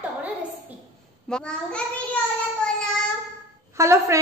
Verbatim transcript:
Recipe வாங்க வீடியோல போலாம். Hello friends